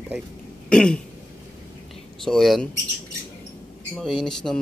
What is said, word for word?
Pipe. So ayan, makinis na